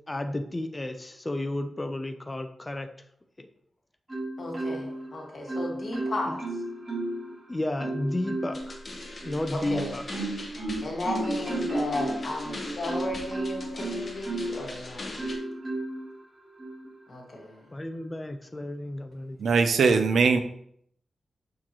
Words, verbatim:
add the th, so you would probably call correct. Okay, okay. So Deepak. Yeah, Deepak, not Okay, Deepak. and that means that I'm accelerating in the community or no? Okay. What do you mean by accelerating community? No, he said in me.